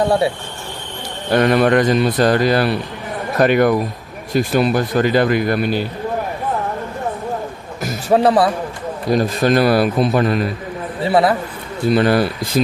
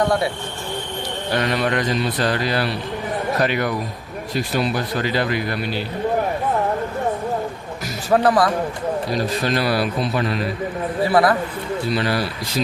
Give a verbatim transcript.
Nama Rajan Musahari yang Karigau Siksong Baswari Dabri kami Siapa nama? Siapa nama kompan mana? Di mana? Di mana?